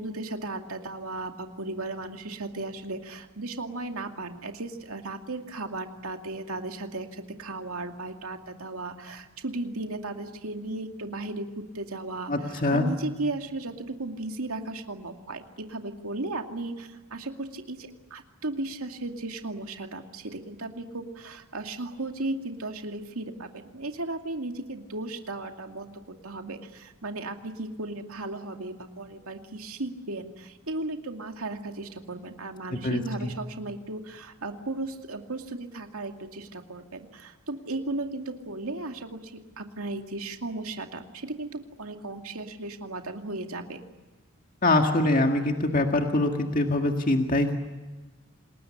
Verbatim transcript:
বন্ধুদের সাথে আড্ডা দেওয়া বা পরিবারের মানুষের সাথে আসলে যদি সময় না পান, অ্যাটলিস্ট রাতের খাবারটাতে তাদের সাথে একসাথে খাওয়ার বা একটু আড্ডা দেওয়া, ছুটির দিনে তাদেরকে নিয়ে একটু বাহিরে ঘুরতে যাওয়া আচ্ছা। বা নিজেকে আসলে যতটুকু বিজি রাখা সম্ভব হয় এভাবে করলে আপনি, আশা করছি এই যে আত্মবিশ্বাসের যে সমস্যাটা সেটা কিন্তু আপনি খুব আহ, সহজেই কিন্তু আসলে ফিরে পাবেন। এছাড়া আপনি নিজেকে দোষ দেওয়াটা বন্ধ করতে হবে। মানে আপনি কি করলে ভালো হবে বা পরের বার কি শিখবেন, এগুলো একটু মাথায় রাখার চেষ্টা করবেন। আর বুঝতে পেরেছি। মানসিকভাবে সবসময় একটু আহ, পুরুস- প্রস্তুতি থাকার একটু চেষ্টা করবেন। তো এইগুলো কিন্তু করলে আশা করছি আপনার এই যে সমস্যাটা সেটা কিন্তু অনেক অংশে আসলে সমাধান হয়ে যাবে। না আসলে আমি কিন্তু ব্যাপারগুলো কিন্তু এভাবে চিন্তাই